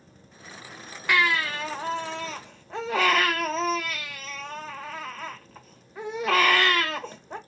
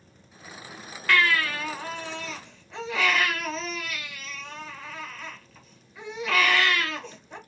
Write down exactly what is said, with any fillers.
(no speech)